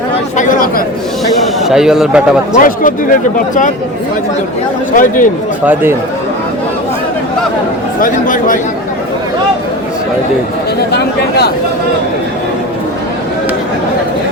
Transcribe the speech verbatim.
শাহিওয়ালের বেটা বাচ্চা। বয়স কত দিন এটা বাচ্চার? ছয় দিন। ছয় দিন ছয় দিন ভাই ভাই ছয় দিন।